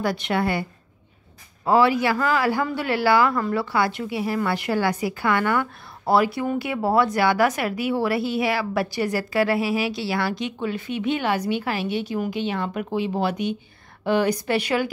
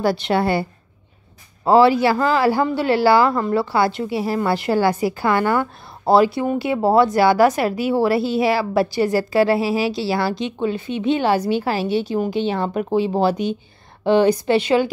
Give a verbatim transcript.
अच्छा है। और यहाँ अल्हम्दुलिल्लाह हम लोग खा चुके हैं माशाल्लाह से खाना। और क्योंकि बहुत ज़्यादा सर्दी हो रही है, अब बच्चे ज़िद कर रहे हैं कि यहाँ की कुल्फ़ी भी लाज़मी खाएंगे, क्योंकि यहाँ पर कोई बहुत ही स्पेशल